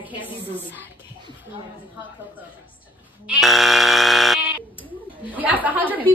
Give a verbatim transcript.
Can't be booby. Hot cocoa. You asked a hundred people.